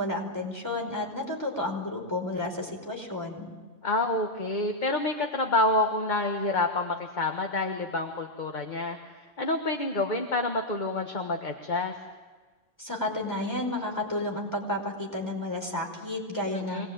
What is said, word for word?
Wala ang tensyon at natututo ang grupo mula sa sitwasyon. Ah, okay. Pero may katrabaho akong nahihirapang makisama dahil ibang kultura niya. Anong pwedeng gawin para matulungan siyang mag-adjust? Sa katunayan, makakatulong ang pagpapakita ng malasakit gaya ng Mhm.